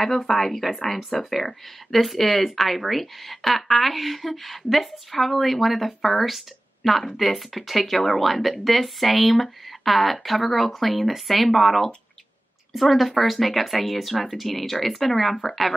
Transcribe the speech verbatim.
five oh five, you guys, I am so fair. This is ivory. Uh, I, this is probably one of the first, not this particular one, but this same uh, CoverGirl Clean, the same bottle. It's one of the first makeups I used when I was a teenager. It's been around forever.